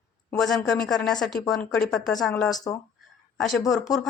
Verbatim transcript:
वजन कमी करण्यासाठी पण कढीपत्ता चांगला असतो. असे भरपूर